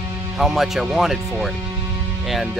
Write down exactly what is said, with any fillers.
how much I wanted for it. And